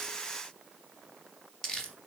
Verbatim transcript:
(no speech)